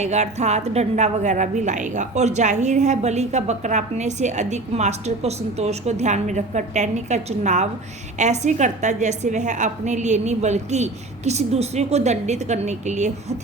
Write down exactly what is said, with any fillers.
अर्थात डंडा वगैरह भी लाएगा। और जाहिर है बलि का बकरा अपने से अधिक मास्टर को संतोष को ध्यान में रखकर टहनी का चुनाव ऐसे करता जैसे वह अपने लिए नहीं बल्कि किसी दूसरे को दंडित करने के लिए